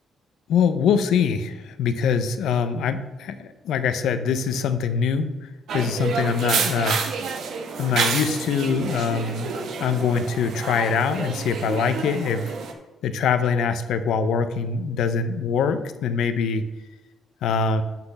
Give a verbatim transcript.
Well, we'll see because um, I, like I said, this is something new. This is something I'm not, uh, I'm not used to. Um, I'm going to try it out and see if I like it. If the traveling aspect while working doesn't work, then maybe um,